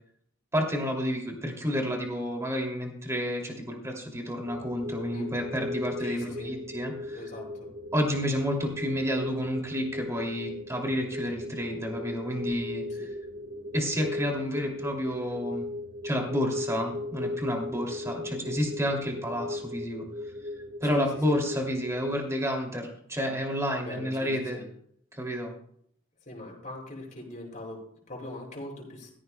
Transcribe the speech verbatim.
Parte non la potevi chiu per chiuderla tipo magari mentre cioè tipo il prezzo ti torna contro, quindi tu pe perdi parte dei Sì, sì, sì, profitti, eh. esatto. Oggi invece è molto più immediato, tu con un click puoi aprire e chiudere il trade, capito, quindi Sì. e si è creato un vero e proprio cioè la borsa non è più una borsa, cioè c esiste anche il palazzo fisico, però la Sì, sì, sì. borsa fisica è over the counter, cioè è Va online, è bene, nella sì, sì, rete, sì. capito? Sì, ma poi anche perché è diventato proprio anche molto più s